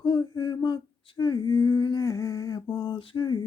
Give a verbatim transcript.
koymak söyle bol söyle.